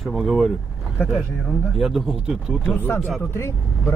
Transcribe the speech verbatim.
Что я говорю? Какая я, же ерунда. Я думал, ты тут. Ну, сам-то три.